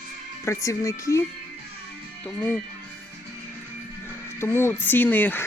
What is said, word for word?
працівники, тому, тому ціни